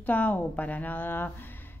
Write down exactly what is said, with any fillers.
o para nada